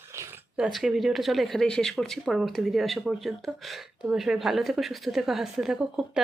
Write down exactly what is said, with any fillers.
তো আজকে ভিডিওটা চলো এখানেই শেষ করছি, পরবর্তী ভিডিও আসা পর্যন্ত তোমরা সবাই ভালো থেকো, সুস্থ থেকো, হাসতে থাকো। খুব